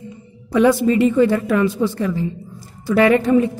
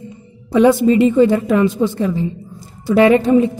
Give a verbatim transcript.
plus B D को इधर transpose कर देंगे तो डायरेक्ट हम लिखते